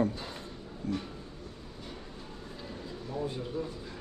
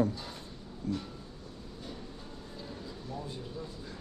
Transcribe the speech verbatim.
Маузер, да?